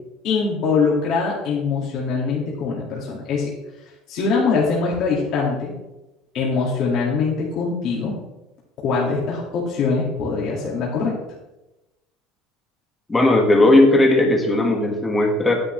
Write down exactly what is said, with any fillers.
involucrada emocionalmente con una persona. Es decir, si una mujer se muestra distante emocionalmente contigo, ¿cuál de estas opciones podría ser la correcta? Bueno, desde luego yo creería que si una mujer se muestra